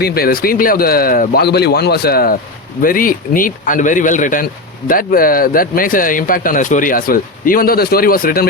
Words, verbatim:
Screenplay. The screenplay of the Bahubali one was uh, very neat and very well written. That uh, that makes an impact on a story as well. Even though the story was written